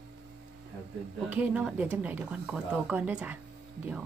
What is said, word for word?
โอเคเนาะเดี๋ยวจังไหนเดี๋ยวก่อนขอโตก่อนได้จ้ะเดี๋ยว